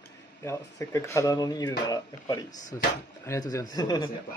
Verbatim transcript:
いや、せっかく肌のにいるならやっぱりそうですね。ありがとうございます。そうですね。